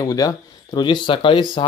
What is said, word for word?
उद्या रोजी सकाळी सहा